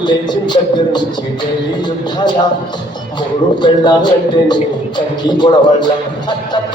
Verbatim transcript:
దగ్గర నుంచి ఢిల్లీ యుద్ధాల మూడు పెళ్ళాలంటే నీ తంగి గొడవళ్ళ